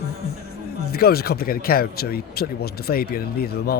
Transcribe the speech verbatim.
the guy was a complicated character. He certainly wasn't a Fabian, and neither am I.